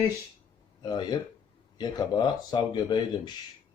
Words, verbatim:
Hayır. Ye kaba, sav göbeği demiş.